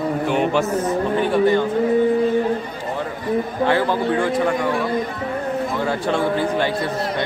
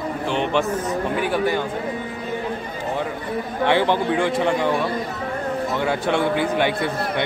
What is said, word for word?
तो बस हम भी निकलते हैं यहाँ से। और आई होप आपको वीडियो अच्छा लगा होगा, अगर अच्छा लगा तो प्लीज़ लाइक से सब्सक्राइब